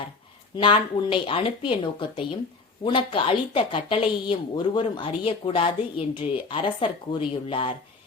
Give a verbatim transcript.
நான் உன்னை அனுப்பிய நோக்கத்தையும் உனக்கு அளித்த கட்டளையையும் ஒருவரும் அறியக்கூடாது என்று அரசர் கூறியுள்ளார்.